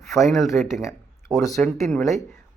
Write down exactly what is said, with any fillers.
Final ரேட்டுங்க. ஒரு சென்ட்டின் விலை